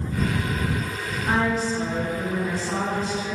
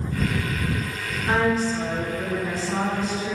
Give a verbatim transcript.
I'm sorry for when I saw this tree.